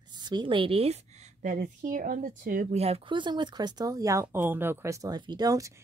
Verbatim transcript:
sweet ladies that is here on the tube. We have Cruising with Crystal. Y'all all know Crystal. If you don't,